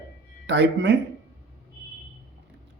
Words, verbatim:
type में